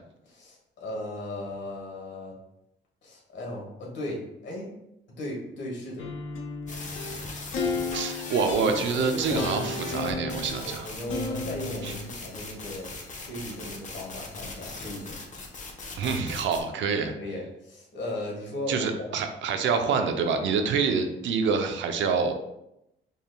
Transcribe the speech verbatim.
呃，哎呦，呃，对，哎，对对，是的。我我觉得这个好像复杂一点，我想想。我们我们再用我们之前的这个推理的这个方法看一下。嗯，好，可以。可以。呃，你说就是还还是要换的，对吧？你的推理的第一个还是要